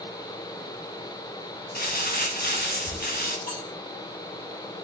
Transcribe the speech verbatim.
(no speech)